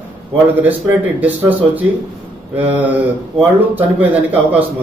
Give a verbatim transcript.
వాళ్ళకి respiratory distress వచ్చి వాళ్ళు చనిపోయేదానికి అవకాశం ఉంది.